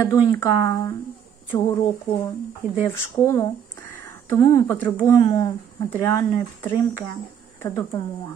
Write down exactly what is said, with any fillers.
Донька цього року йде в школу, тому ми потребуємо матеріальної підтримки та допомоги.